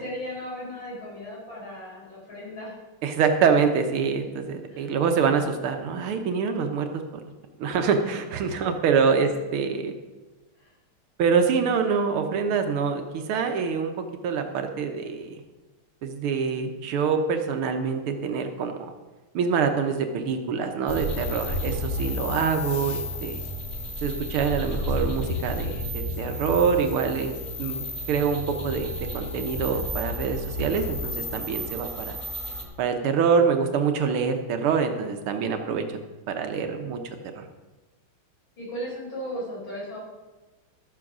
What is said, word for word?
Ese ya no va a haber nada de comida para la ofrenda. Exactamente, sí, entonces, y luego se van a asustar, ¿no? Ay, vinieron los muertos por los no, pero, este, pero sí, no, no, ofrendas no, quizá, eh, un poquito la parte de, pues, de yo personalmente tener como mis maratones de películas, ¿no? De terror, eso sí lo hago, este, pues, escuchar a lo mejor música de de terror, igual, es mm, creo un poco de de contenido para redes sociales, entonces también se va para para el terror, me gusta mucho leer terror, entonces también aprovecho para leer mucho terror. ¿Y cuáles son tus autores